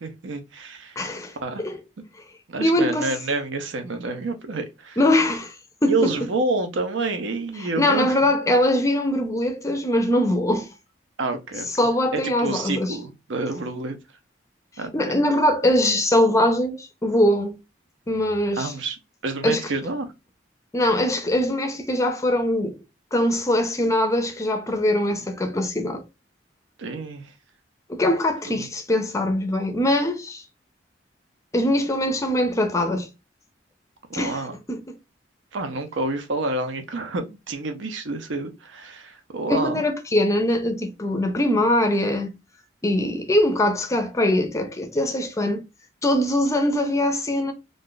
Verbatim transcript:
Pá, E acho o que ano não é, não é a minha cena, não é a minha praia. Não, E eles voam também. Ei, eu não, na vou. verdade, elas viram borboletas, mas não voam. Ah, ok, Só ok. É batem tipo às um asas. ciclo da borboleta. Ah, Na, ok. na verdade, as selvagens voam, Ah, mas mas as as, domésticas não? não, as, as domésticas já foram tão selecionadas que já perderam essa capacidade. Ei, O que é um bocado triste se pensarmos bem, mas as minhas pelo menos são bem tratadas. Uau. Pá, nunca ouvi falar de alguém que tinha bicho dessa. Eu quando Uau. era pequena, na, tipo, na primária e, e um bocado se calhar para aí até, aqui, até sexto ano, todos os anos havia a cena